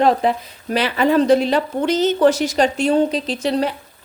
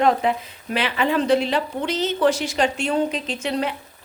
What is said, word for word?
होता है। मैं अल्हम्दुलिल्लाह पूरी कोशिश करती हूँ कि किचन में